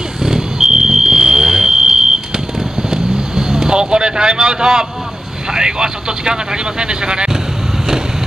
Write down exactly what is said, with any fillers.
ここでタイムアウト。最後はちょっと時間が足りませんでしたかね。